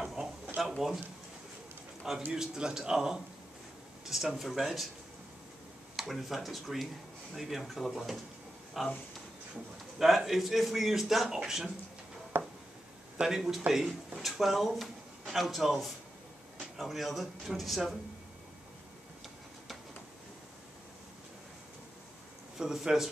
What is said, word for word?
That one, I've used the letter R to stand for red, when in fact it's green. Maybe I'm colourblind. Um, that, if, if we use that option, then it would be twelve out of, how many are there? twenty-seven? For the first